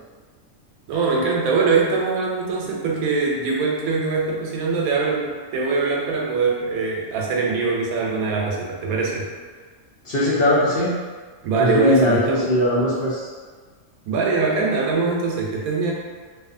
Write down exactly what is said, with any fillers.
No, me encanta. Bueno, ahí estamos hablando entonces porque yo igual creo que voy a estar cocinando. Te hablo, te voy a hablar para poder eh, hacer en vivo quizás alguna de las recetas. ¿Te parece? Sí, sí, claro que sí. Vale, Entonces, buenísimo. ya, entonces, Entonces, y hablamos pues. vale, bacán. Hablamos entonces. Que estés bien.